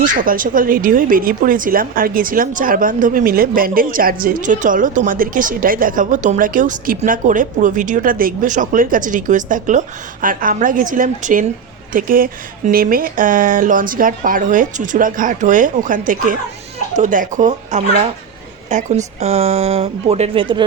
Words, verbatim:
সকাল সকাল রেডি হয়ে বেরিয়ে পড়েছিলাম আর গেছিলাম চার বান্ধবী মিলে ব্যান্ডেল চার্চে। তো চলো তোমাদেরকে সেটাই দেখাবো, তোমরা কেউ স্কিপ না করে পুরো ভিডিওটা দেখবে, সকলের কাছে রিকোয়েস্ট থাকলো। আর আমরা গেছিলাম ট্রেন থেকে নেমে লঞ্চঘাট পার হয়ে চুচুড়া ঘাট হয়ে ওখান থেকে। তো দেখো আমরা এখন বোটের ভেতরে